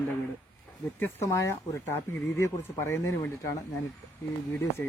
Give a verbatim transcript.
വീട് വ്യത്യസ്തമായ ഒരു ടാപ്പിംഗ് രീതിയെക്കുറിച്ച് പറയുന്നതിന് വേണ്ടിയിട്ടാണ് ഞാൻ ഈ വീഡിയോ ചെയ്യുന്നത്.